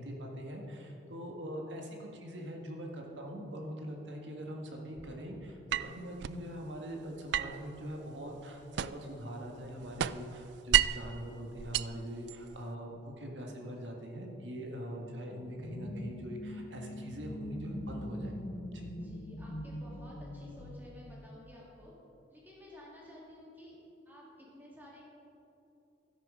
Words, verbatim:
दे पाते हैं। तो अ, ऐसी कुछ चीज़ें हैं जो मैं करता हूँ और मुझे लगता है कि अगर हम सभी करें तो कहीं न कहीं जो है हमारे अ, समाज में जो है बहुत ज़्यादा सुधार आ जाए। हमारे जो जो जानवर होते हैं, हमारे जो अ, भूखे प्यासे मर जाते हैं, ये अ, जो है इनमें कहीं न कहीं जो ऐसी चीज़ें होनी जो है बंद हो जाएँ। जी। जी, आपकी बहुत अच्छी सोच है, मैं बताऊँगी आपको। लेकिन मैं जानना चाहती हूँ कि आप इतने सारे